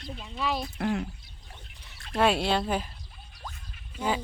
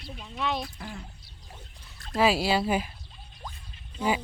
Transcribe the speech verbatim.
เป็นยังไงอืมง่ายเอียงเลยง่าย